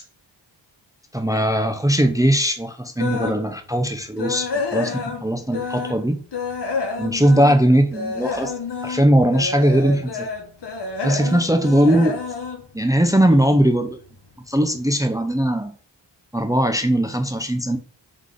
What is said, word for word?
طب ما اخش الجيش واخلص منه بدل ما نحوش الفلوس، وخلاص نكون خلصنا الخطوه دي، ونشوف بقى دنيتنا اللي هو خلاص عارفين ما وراناش حاجه غير ان احنا نسافر. بس في نفس الوقت بقول له يعني هي سنه من عمري برضه، نخلص الجيش هيبقى عندنا اربعة وعشرين ولا خمسة وعشرين سنه،